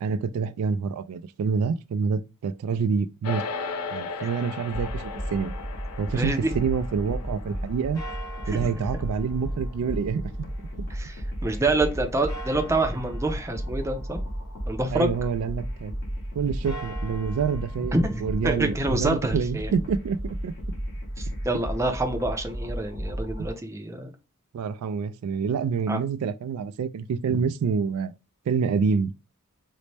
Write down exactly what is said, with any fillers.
انا كنت بح... يا نهار ابيض، الفيلم ده الفيلم ده ده تراجيدي موت. يعني الفيلم ده انا مش عارف ازاي فشل في السينما. هو فشل في تراجيدي. السينما وفي الواقع وفي الحقيقه، وده هيتعاقب عليه المخرج يوم القيامه. مش ده اللي بتاع ده اللي هو بتاع ممدوح اسمه ايه ده صح؟ ممدوح ايوه، فرج. هو اللي قال لك كل الشكر لوزاره الداخليه ورجال رجاله وزاره وزارة الداخليه. الداخلية. يلا الله يرحمه بقى، عشان ايه يعني الراجل دلوقتي آه، الله يرحمه ويحسن إليه. لا، ع- بمناسبه الافلام العباسيه، كان في فيلم اسمه آه، فيلم قديم.